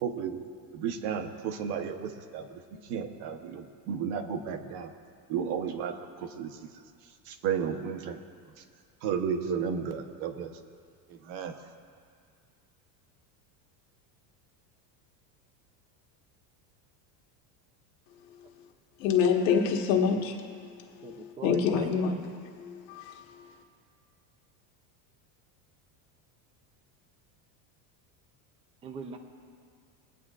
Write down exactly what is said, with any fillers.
hopefully reach down and pull somebody up with us down. But if we can't, uh, you know, we will not go back down. We will always rise up close to the Jesus, spreading on wings like hallelujah to the Lamb of God. God bless. Amen. Amen. Thank you so much. Thank you, everyone. And remember.